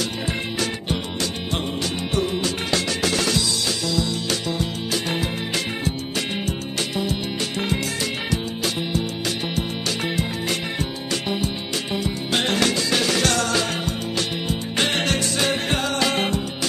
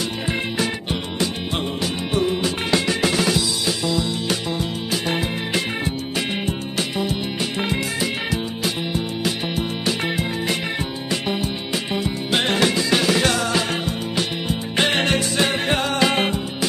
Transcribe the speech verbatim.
(no speech)